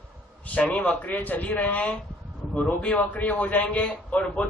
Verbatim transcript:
शनि वक्रीय चल ही रहे हैं, गुरु भी वक्रीय हो जाएंगे और बुध